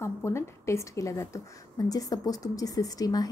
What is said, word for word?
Component test केला जातो. म्हणजे सपोज तुमची सिस्टीम आहे,